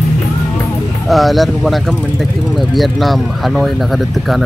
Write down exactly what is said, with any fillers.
எல்லாருக்கும் வணக்கம். இன்றைக்கும் வியட்நாம் ஹனோய் நகரத்துக்கான